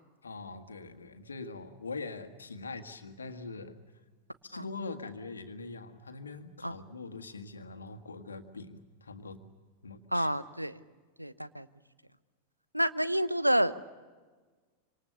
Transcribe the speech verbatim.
哦，对对对，这种我也挺爱吃，但是吃多了感觉也就那样。他那边烤的肉都咸咸的，然后裹个饼，差不多这么吃。啊，对对对，大概就是这样。那跟印度的